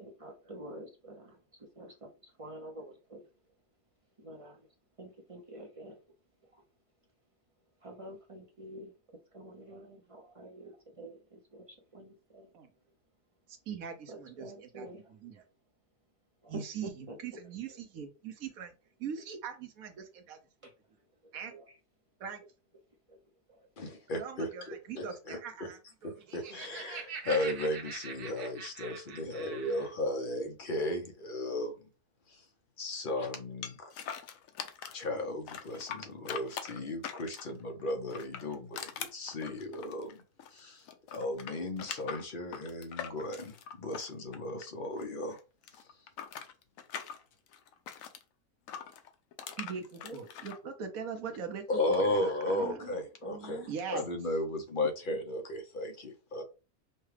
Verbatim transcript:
outdoors, but uh, she said her stuff was flying all over the place. But uh, thank you, thank you again. Hello, Frankie. What's going on? How are you today? It's Worship Wednesday. See how this one does it about you now. You see him. You see him. You see Frank. You see how this one does it about this one. Huh? Frank. Hi, Legacy. Hi, Stephanie. Hi, Yo. Hi, N K. Um, son, child, blessings and love to you. Christian, my brother, how you doing, buddy? Good to see you. Um, Almin, Sasha, and Glenn. Blessings and love to all of y'all. Tell us what you're grateful for. Oh, okay, okay. Yes. I didn't know it was my turn. Okay, thank you. Uh,